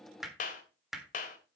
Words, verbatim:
(no speech)